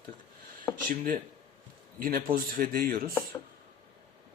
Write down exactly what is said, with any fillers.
Şimdi yine pozitife değiyoruz.